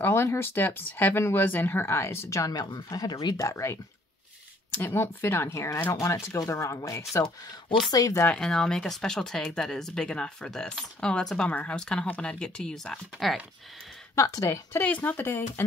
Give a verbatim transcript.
All in her steps, heaven was in her eyes. John Milton. I had to read that right. It won't fit on here, and I don't want it to go the wrong way. So we'll save that, and I'll make a special tag that is big enough for this. Oh, that's a bummer. I was kind of hoping I'd get to use that. All right. Not today. Today's not the day. And